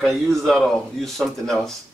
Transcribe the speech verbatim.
can use that or use something else